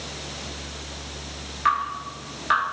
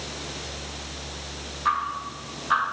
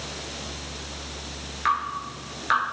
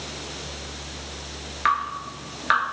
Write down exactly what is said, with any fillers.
(no speech)